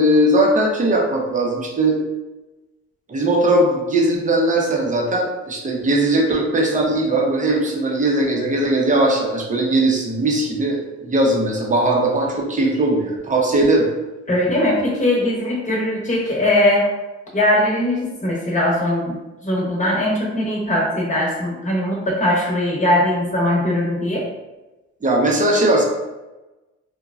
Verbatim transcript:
Eee, zaten şey yapmak lazım, işte, bizim o tarafı gezin dersen zaten, işte, gezecek dört beş tane il var. Böyle hepsini böyle geze geze, geze geze yavaş yavaş böyle gelirsin. Mis gibi yazın mesela, baharda falan çok keyifli olur yani. Tavsiye ederim. Öyle mi? Peki gezilip görülecek, eee, yerlerin neresi mesela Zong Zonguldak'ın? En çok nereyi tavsiye edersin? Hani mutlaka şurayı geldiğiniz zaman görün diye. Ya, mesela şey var